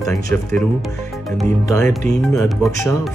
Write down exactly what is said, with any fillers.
Thanks Chef Thiru and the entire team at Baksha